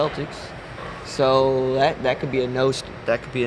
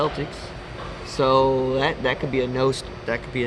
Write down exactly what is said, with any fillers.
Celtics. So that that could be a no. That could be